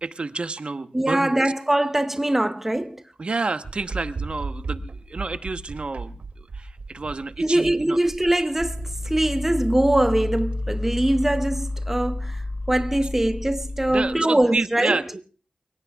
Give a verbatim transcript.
it will just you know Yeah, burn your that's called touch me not, right? yeah, things like you know the you know it used you know it was you know It, itching you it know used to like just sleep, just go away. The leaves are just uh, what they say, just uh, the so close, these yeah right?